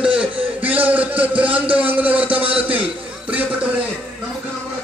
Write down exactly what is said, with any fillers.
വില കൊടുത്ത് ഭ്രാന്ത് വാങ്ങുന്ന വർത്തമാനത്തിൽ പ്രിയപ്പെട്ടവരെ നമുക്ക്